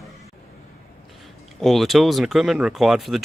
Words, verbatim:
All the tools and equipment required for the